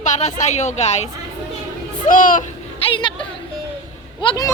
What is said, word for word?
para sa'yo, guys. So, ay, nak... Wag mo